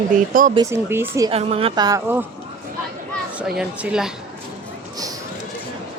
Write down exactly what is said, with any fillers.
Dito, busy-busy ang mga tao. So, ayan sila.